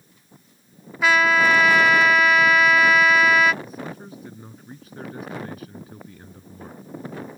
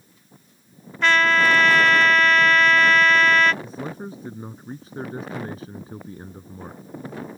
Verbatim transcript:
The Slickers did not reach their destination until the end of March.